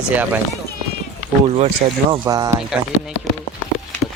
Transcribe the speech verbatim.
છે આ ભાઈ ફૂલ વરસાદ નો ભાઈ કાઢી નાખ્યું